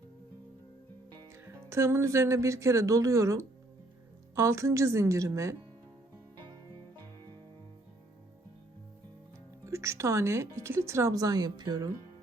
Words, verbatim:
Tığımın üzerine bir kere doluyorum. altıncı zincirime üç tane ikili trabzan yapıyorum.